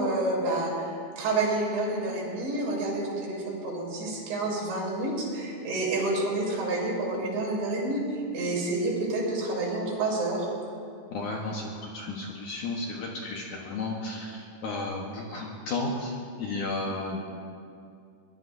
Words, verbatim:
euh, bah, travailler une heure, une heure et demie, regarder ton téléphone pendant dix, quinze, vingt minutes et, et retourner travailler pendant une heure, une heure et demie et essayer peut-être de travailler en trois heures. Ouais, non, ça peut être une solution, c'est vrai, parce que je perds vraiment, heu, beaucoup de temps et heu